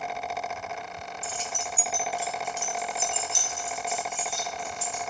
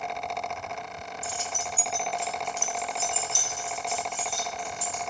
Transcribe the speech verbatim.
(no speech)